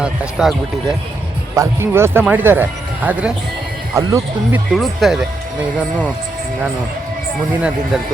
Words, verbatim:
ಕಷ್ಟ ಆಗಿಬಿಟ್ಟಿದೆ. ಪಾರ್ಕಿಂಗ್ ವ್ಯವಸ್ಥೆ ಮಾಡಿದ್ದಾರೆ, ಆದರೆ ಅಲ್ಲೂ ತುಂಬಿ ತುಳುಕ್ತಾ ಇದೆ. ಇದನ್ನು ನಾನು ಮುಂದಿನ ದಿನದಲ್ಲಿ